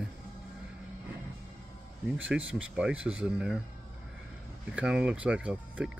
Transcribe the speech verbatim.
You can see some spices in there. It kind of looks like a thick